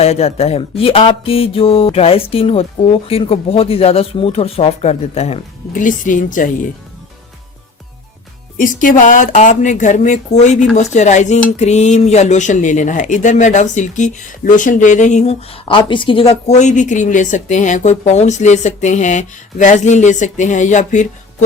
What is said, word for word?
पाया जाता है। ये आपकी जो ड्राई स्किन हो को स्किन को बहुत ही ज्यादा स्मूथ और सॉफ्ट कर देता है। ग्लिसरीन चाहिए। इसके बाद आपने घर में कोई भी मॉइस्चराइजिंग क्रीम या लोशन ले लेना है। इधर मैं डव सिल्की लोशन ले रही हूँ, आप इसकी जगह कोई भी क्रीम ले सकते हैं, कोई पॉन्ड्स ले सकते हैं, वैसलीन ले सकते हैं या फिर